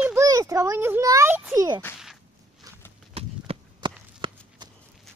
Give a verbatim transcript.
Быстро, вы не знаете?